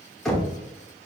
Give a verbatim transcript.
(no speech)